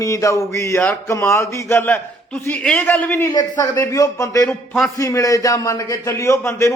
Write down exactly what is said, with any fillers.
ਨੀਂਦ ਆਊਗੀ ਯਾਰ, ਕਮਾਲ ਦੀ ਗੱਲ ਹੈ। ਤੁਸੀਂ ਇਹ ਗੱਲ ਵੀ ਨਹੀਂ ਲਿਖ ਸਕਦੇ ਵੀ ਉਹ ਬੰਦੇ ਨੂੰ ਫਾਂਸੀ ਮਿਲੇ ਜਾਂ ਮੰਨ ਕੇ ਚੱਲੀ ਉਹ ਬੰਦੇ ਨੂੰ